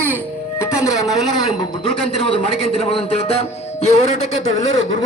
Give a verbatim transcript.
ಯಾಕಂದ್ರೆ ನಾವೆಲ್ಲರೂ ದುಡ್ಕೊಂಡ್ ತಿನ್ಬೋದು ಮಾಡ್ಕೊಂಡ್ ತಿನ್ಬೋದು ಅಂತ ಹೇಳ್ತಾ ಈ ಹೋರಾಟಕ್ಕೆ ತಾವೆಲ್ಲರೂ